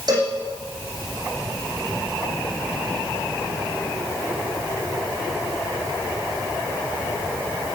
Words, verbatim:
(no speech)